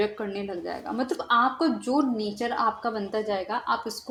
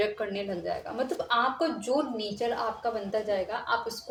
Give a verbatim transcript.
करने लग जाएगा। मतलब आपको जो नेचर आपका बनता जाएगा आप उसको